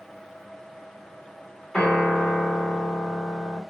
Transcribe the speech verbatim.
(no speech)